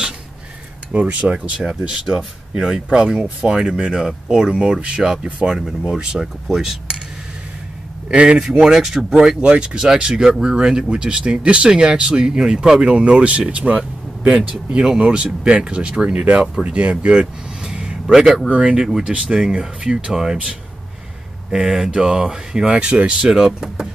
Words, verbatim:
motorcycles have this stuff. You know, you probably won't find them in a automotive shop. You'll find them in a motorcycle place. And if you want extra bright lights, because I actually got rear-ended with this thing. This thing actually, you know, you probably don't notice it. It's not bent. You don't notice it bent because I straightened it out pretty damn good. But I got rear-ended with this thing a few times. And, uh, you know, actually I set up